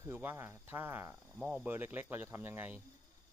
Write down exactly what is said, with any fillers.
คือว่าถ้าหม้อเบอร์เล็กๆเราจะทำยังไง